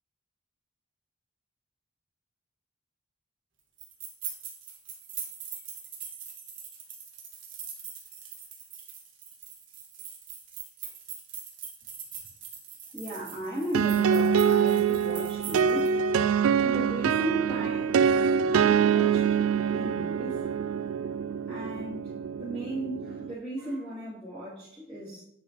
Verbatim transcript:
Yeah, I'm a regular. I watch T V. In the recent times, I have watched many movies, and the main, the recent one I watched is